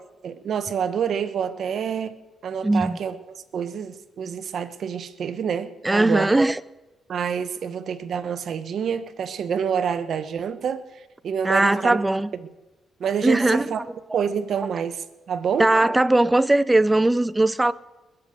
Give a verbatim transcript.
Nossa, eu adorei, vou até anotar aqui algumas coisas, os insights que a gente teve, né, agora. Aham. Mas eu vou ter que dar uma saidinha, que tá chegando o horário da janta e meu Ah, marido tá tá me bom. recebendo. Mas a gente se fala depois, então, mais, tá bom? Tá, tá bom, com certeza. Vamos nos nos falar.